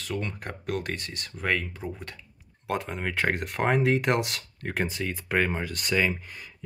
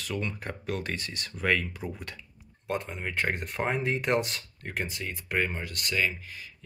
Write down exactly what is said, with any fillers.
zoom capabilities is way improved. But when we check the fine details, you can see it's pretty much the same.